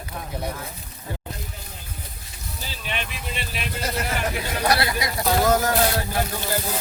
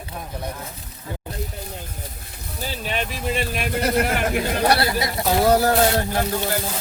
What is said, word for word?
नहीं न्याय भी मिले न्याय मिले